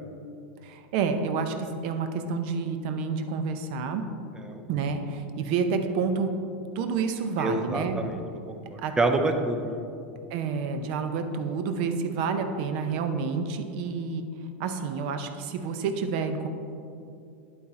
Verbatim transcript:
É, eu acho que s é uma questão de também de conversar, É. né, e ver até que ponto tudo isso vale, né. Exatamente, eu concordo. A Diálogo é tudo, né. É, diálogo é tudo, ver se vale a pena realmente e, assim, eu acho que se você tiver co